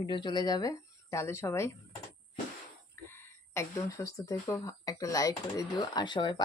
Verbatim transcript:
Video চলে যাবে। তাহলে সবাই একদম সুস্থ থেকো, একটা লাইক করে দিও আর সবাই